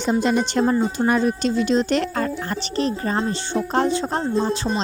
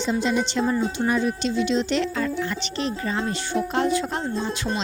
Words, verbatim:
Welcome জানাচ্ছি আমার নতুন আরো একটি ভিডিওতে। আর আজকে গ্রামে সকাল সকাল মাছ